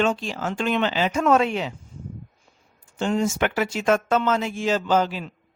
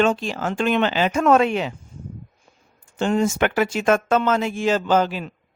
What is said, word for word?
दिलों की अंतड़ियों में ऐंठन हो रही है तो इंस्पेक्टर चीता तब मानेगी यह बागिन